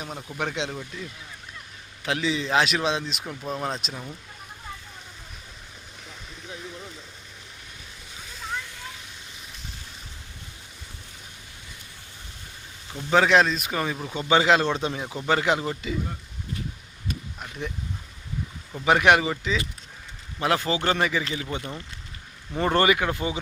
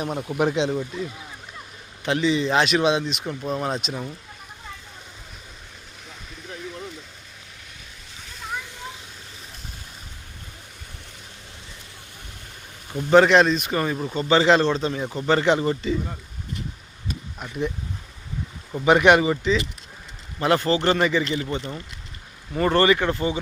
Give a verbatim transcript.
మన కొబ్బరికాయలు కొట్టి తల్లి ఆశీర్వాదం తీసుకొని పోదామని వచ్చినాము. కొబ్బరికాయలు తీసుకున్నాము. ఇప్పుడు కొబ్బరికాయలు కొడతాం. ఇక కొబ్బరికాయలు కొట్టి అట్లే కొబ్బరికాయలు కొట్టి మళ్ళీ ప్రోగ్రాం దగ్గరికి వెళ్ళిపోతాం. మూడు రోజులు ఇక్కడ ప్రోగ్రాం